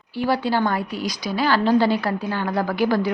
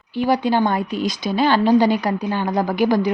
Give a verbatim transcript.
ಇವತ್ತಿನ ಮಾಹಿತಿ ಇಷ್ಟೇ. ಹನ್ನೊಂದನೇ ಕಂತಿನ ಹಣದ ಬಗ್ಗೆ ಬಂದಿರೋ